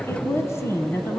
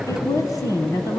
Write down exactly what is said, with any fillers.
It would seem that the